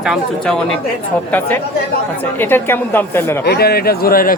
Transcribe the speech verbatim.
চামচুচা অনেক সফট আছে। আচ্ছা, এটার কেমন দাম চাইলেন? এটা এটা জোড়ায়